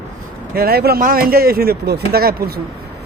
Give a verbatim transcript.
లైఫ్లో మనం ఎంజాయ్ చేసింది ఇప్పుడు చింతకాయ పులుసు.